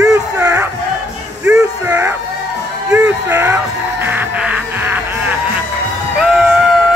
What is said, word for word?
Yusuf! Yusuf! Yusuf!